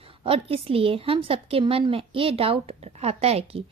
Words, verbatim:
और इसलिए हम सबके मन में ये डाउट आता है कि